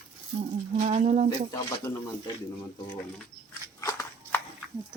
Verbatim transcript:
Mm -mm. Na ano lang to. Tsaka bato naman to, di naman to ano.